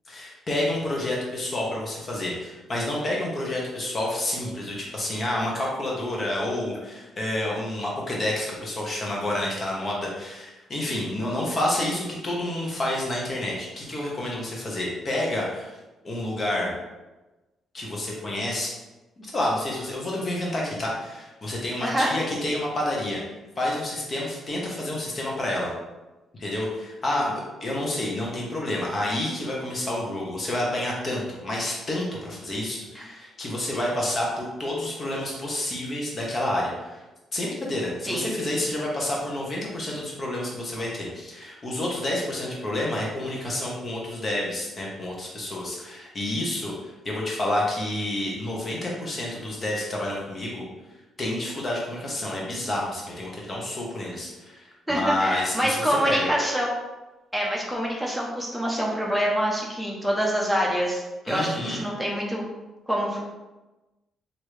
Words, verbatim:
Pega um projeto pessoal para você fazer, mas não pega um projeto pessoal simples, do tipo assim, ah, uma calculadora ou, eh, uma Pokédex que o pessoal chama agora, né, que tá na moda. Enfim, não não faça isso que todo mundo faz na internet. O que que eu recomendo você fazer? Pega um lugar que você conhece, sei lá, não sei se você eu vou vou inventar aqui, tá. Você tem uma Aham. tia que tem uma padaria, faz um sistema tenta fazer um sistema para ela, entendeu. "Ah, eu não sei", não tem problema, aí que vai começar o jogo, você vai apanhar tanto, mas tanto para fazer isso, que você vai passar por todos os problemas possíveis daquela área. Sem brincadeira, se você Sim. fizer isso, você já vai passar por noventa por cento dos problemas que você vai ter. Os outros dez por cento de problema é comunicação com outros devs, né, com outras pessoas. E isso, eu vou te falar que noventa por cento dos devs que trabalham comigo têm dificuldade de comunicação, é bizarro, assim, eu tenho vontade de dar um soco neles. Mas Mas isso você pega. comunicação é, mas comunicação costuma ser um problema, acho que em todas as áreas. Eu acho que isso Uhum. não tem muito como